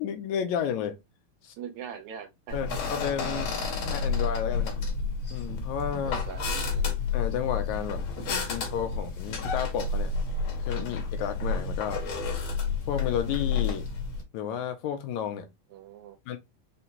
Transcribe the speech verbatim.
นึกเลือกยากอย่างเลยนึกยากยากเออเอาเป็นให้ Android แล้วกันครับอืมเพราะว่าเออจังหวะการแบบอินโทรของกีตาร์โปร่งเนี่ยคือมีเอกลักษณ์มากแล้วก็พวกเมโลดี้หรือว่าพวกทำนองเนี่ยมัน